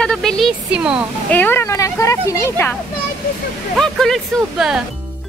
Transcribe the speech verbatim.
È stato bellissimo. E ora non è ancora finita. Eccolo il sub.